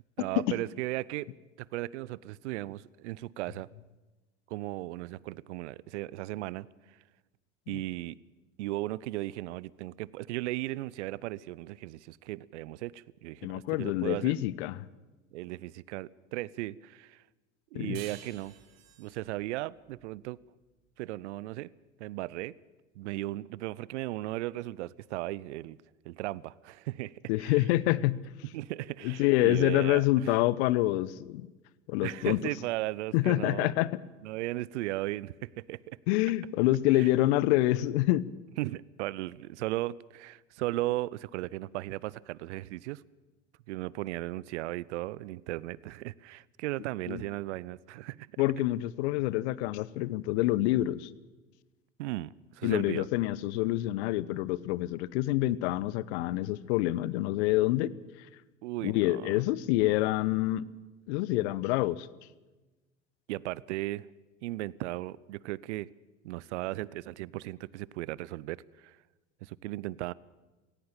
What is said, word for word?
No, pero es que vea que, ¿te acuerdas que nosotros estudiamos en su casa, como, no se acuerda, como la- esa, esa semana, y, y hubo uno que yo dije, no, yo tengo que, es que yo leí y renuncié a haber aparecido en los ejercicios que habíamos hecho. Yo dije, No me no, esto yo acuerdo, lo el puedo de hacer. física. El de física tres sí. Y vea que no. O sea, sabía de pronto, pero no, no sé, me embarré. Me dio un, lo peor fue que me dio uno de los resultados que estaba ahí, el, el trampa. Sí, sí, Y ese era el vea, resultado para los, para los sí, tontos. para los que no, no habían estudiado bien. Para los que leyeron al revés. Al- Solo, solo, ¿se acuerda que hay una página para sacar los ejercicios? Porque uno ponía el enunciado y todo en internet. Es que uno también hacía Sí. las vainas. Porque muchos profesores sacaban las preguntas de los libros Hmm, eso y los libros servía. tenían su solucionario, pero los profesores que se inventaban o sacaban esos problemas, yo no sé de dónde, Uy, uy, e- no. esos sí eran, esos sí eran bravos. Y aparte, inventado, yo creo que no estaba la certeza al cien por ciento que se pudiera resolver. Eso que lo intentaba.